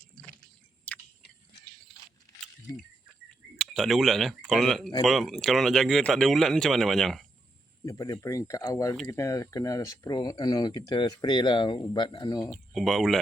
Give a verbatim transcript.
Tak ada ulat eh. Kalau nak, kalau, kalau nak jaga tak ada ulat ni macam mana Bang? Daripada peringkat awal tu kita kena spray anu kita spray lah ubat anu ubat ulat.